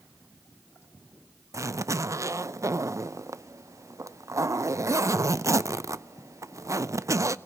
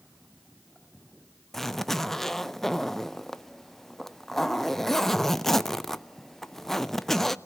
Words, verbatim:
(no speech)